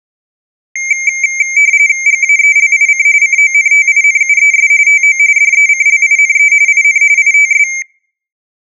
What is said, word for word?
(no speech)